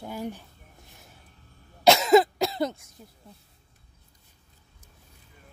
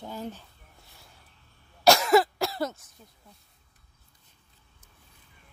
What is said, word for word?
again. Excuse me.